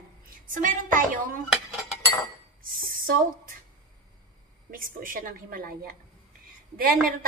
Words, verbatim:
So, meron tayong salt. Mix po siya ng Himalaya. Then, meron